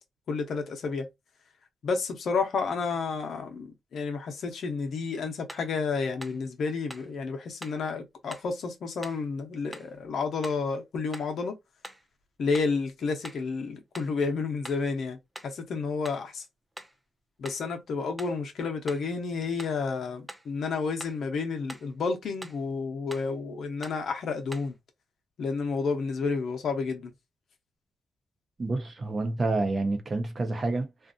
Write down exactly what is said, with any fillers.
كل ثلاث أسابيع. بس بصراحة أنا يعني ما حسيتش إن دي أنسب حاجة يعني بالنسبة لي، ب- يعني بحس إن أنا أخصص مثلا ل- العضلة كل يوم عضلة، اللي هي الكلاسيك اللي كله بيعمله من زمان، يعني حسيت إن هو أحسن. بس أنا بتبقى أكبر مشكلة بتواجهني هي إن أنا أوازن ما بين ال- البالكينج و- وإن أنا أحرق دهون، لأن الموضوع بالنسبة لي بيبقى صعب جدا. بص، هو انت يعني اتكلمت في كذا حاجة.